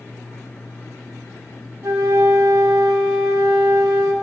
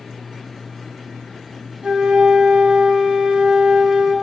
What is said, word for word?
(no speech)